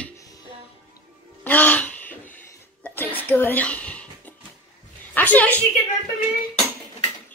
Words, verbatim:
Ah, that tastes good. Actually, I should get right for me.